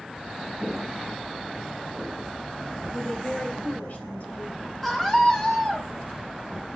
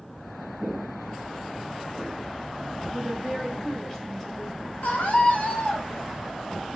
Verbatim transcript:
was a very foolish one to do.